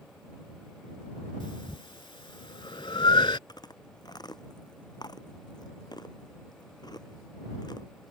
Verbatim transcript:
(no speech)